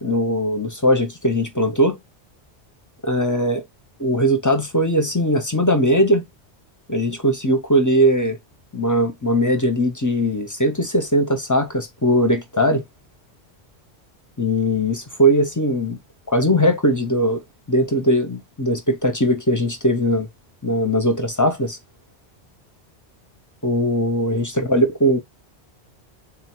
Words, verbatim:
no, no soja aqui que a gente plantou. É, o resultado foi assim acima da média. A gente conseguiu colher uma, uma média ali de cento e sessenta sacas por hectare. E isso foi assim quase um recorde do, dentro de- da expectativa que a gente teve na- na- nas outras safras. O, a gente trabalhou com